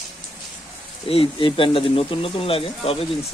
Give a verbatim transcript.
এই এই প্যান্টটা নতুন নতুন লাগে, কবে কিনছে?